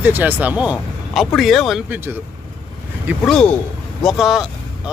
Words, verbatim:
చేస్తామో అప్పుడు ఏమనిపించదు. ఇప్పుడు ఒక